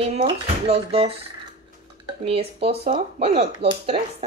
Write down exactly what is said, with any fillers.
Vimos los dos, mi esposo, bueno, los tres